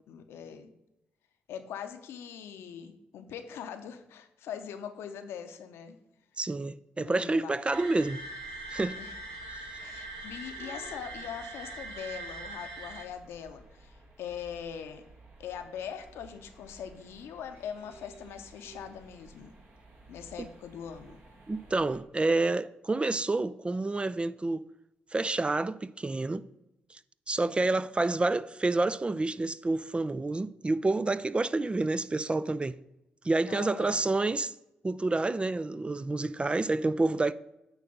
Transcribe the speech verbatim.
É, é quase que um pecado fazer uma coisa dessa, né? Sim, é praticamente um pecado mesmo. E, essa, e a festa dela, o arraiá dela, é, é aberto? A gente consegue ir ou é, é uma festa mais fechada mesmo, nessa época do ano? Então, é, começou como um evento fechado, pequeno, só que aí ela faz vários, fez vários convites desse povo famoso, e o povo daqui gosta de ver, né, esse pessoal também. E aí tem as atrações culturais, né, os musicais, aí tem o povo daqui